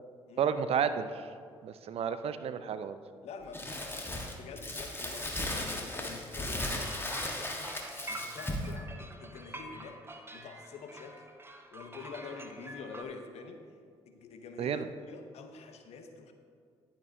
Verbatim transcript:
فرج متعادل بس ما عرفناش نعمل حاجه برضه. لا ما بجد الجماهير متعصبه بشكل، ولا تقول لي بقى دوري انجليزي ولا دوري اسباني، الجماهير اوحش ناس تروح